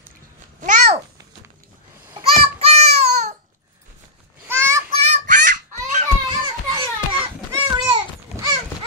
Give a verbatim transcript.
No. Go, go. Go, go, go.